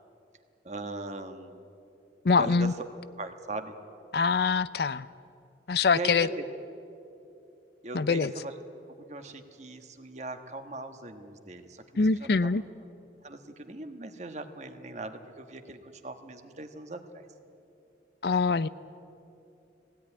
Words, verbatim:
Hã, Uma um validação por parte, sabe. Ah, tá. Achava E que aí era beleza, eu não, dei essa beleza. validação, porque eu achei que isso ia acalmar os ânimos dele, só que nisso eu já estava Uhum. pensando, assim, que eu nem ia mais viajar com ele nem nada, porque eu via que ele continuava o mesmo de dez anos atrás. Olha.